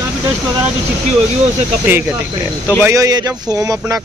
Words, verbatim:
Dust वगैरह जो चिपकी होगी वो उसे कपड़े। ठीक है ठीक है। तो भाई ये जब फोम अपना